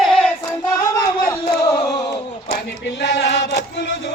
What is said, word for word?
సంగమమల్లో పని పిల్లల బతుకులు